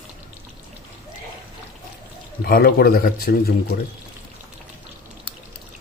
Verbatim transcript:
ভালো করে দেখাচ্ছি আমি জুম করে।